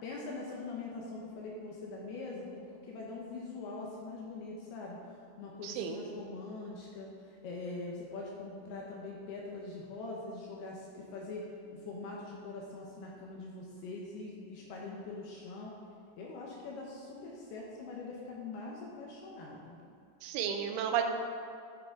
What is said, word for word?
Pensa nessa ornamentação que eu falei com você da mesa, que vai dar um visual assim mais bonito, sabe? Uma coisa mais romântica. É, você pode comprar também pétalas de rosas, jogar, fazer um formato de coração assim na cama de vocês e espalhando pelo chão. Eu acho que ia dar super certo, seu marido ia ficar mais apaixonado. Sim, irmã,